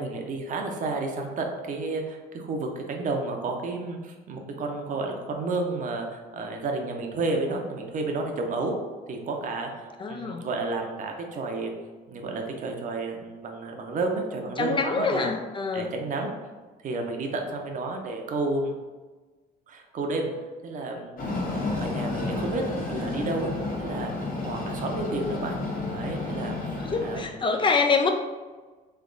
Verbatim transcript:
Mình lại đi khá là xa, đi sang tận cái cái khu vực, cái cánh đồng mà có cái một cái con, gọi là, con mương mà, ờ, gia đình nhà mình thuê với nó mình thuê bên đó để trồng ấu. Thì có cả, ừm, À, gọi là, làm cả cái chòi, ừm, gọi là, cái chòi chòi bằng, bằng rơm ấy, chòi bằng rơm chống nắng đó á để hả? để Ờ, tránh nắng. Thì là mình đi tận sang bên đó để câu câu đêm. Thế là, ừm, ở nhà mình lại không biết là đi đâu ấy, thế là họ cả xóm đi tìm đó bạn. Đấy, thế là, à thử thay anh em mất